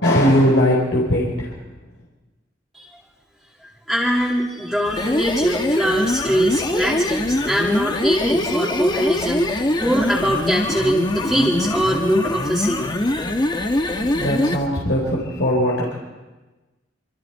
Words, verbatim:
you like to paint? I'm drawn to nature, flowers, trees, landscapes. I'm not aiming for realism, more about capturing the feelings or mood of a scene. That sounds perfect for water.